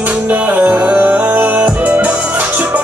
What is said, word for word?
tonight.